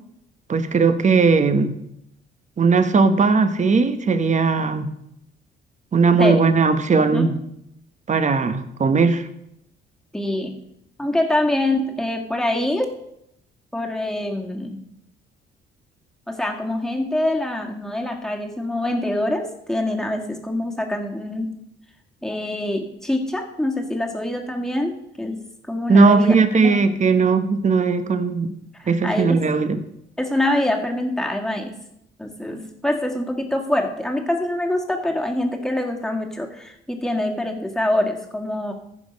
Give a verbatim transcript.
Pues creo que una sopa así sería una muy Sí. buena opción para comer. Sí, aunque también eh, por ahí, por, em, o sea, como gente de la, no de la calle, sino vendedoras, tienen a veces como sacan eh, chicha, no sé si la has oído también, que es como una No, bebida. fíjate que no, no he con eso sí Ahí no lo he es, oído. es una bebida fermentada de maíz. Entonces, pues es un poquito fuerte. A mí casi no me gusta, pero hay gente que le gusta mucho y tiene diferentes sabores, como